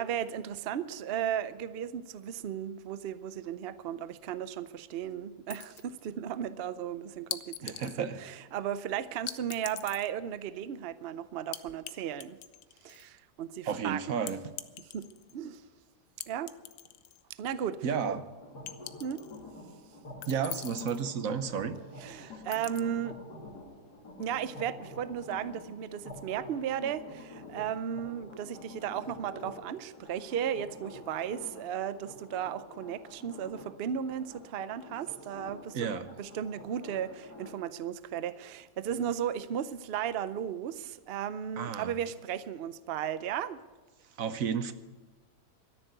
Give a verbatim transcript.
Wäre jetzt interessant äh, gewesen zu wissen, wo sie, wo sie denn herkommt, aber ich kann das schon verstehen, dass die Namen da so ein bisschen kompliziert sind. Aber vielleicht kannst du mir ja bei irgendeiner Gelegenheit mal nochmal davon erzählen und sie fragen. Auf jeden Fall. Ja? Na gut. Ja. Hm? Ja, was wolltest du sagen? Sorry. Ähm, ja, ich, werd, ich wollte nur sagen, dass ich mir das jetzt merken werde, ähm, dass ich dich da auch nochmal drauf anspreche, jetzt wo ich weiß, äh, dass du da auch Connections, also Verbindungen zu Thailand hast. Da bist du ja bestimmt eine gute Informationsquelle. Jetzt ist nur so, ich muss jetzt leider los, ähm, ah. aber wir sprechen uns bald, ja? Auf jeden Fall.